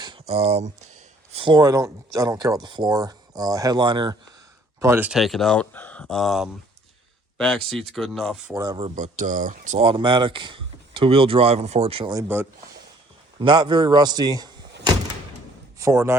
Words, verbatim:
Um, floor, I don't I don't care about the floor. Uh, headliner, probably just take it out. Um, back seat's good enough, whatever, but uh, it's automatic. Two-wheel drive, unfortunately, but not very rusty for a